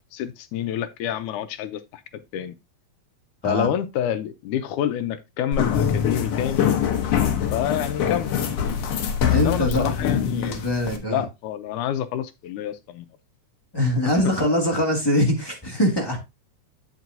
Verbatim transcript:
ست سنين يقول لك ايه يا عم انا ما عدتش عايز افتح كتاب تاني. فلو اه انت ليك خلق انك تكمل اكاديمي تاني فيعني كمل. انما انت انا بقى بصراحه يعني بالنسبة لك اه لا خالص، انا عايز اخلص الكليه اصلا النهارده. عايز اخلصها خمس سنين.